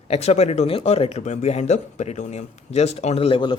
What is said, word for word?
extraperitoneal or retroperitoneal behind the peritoneum, just on the level of